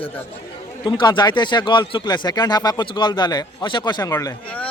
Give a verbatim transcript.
तुमकां जायतेशे गोल चुकले, सेकंड हाफाकूच गोल जाले, अशें कशें घडलें?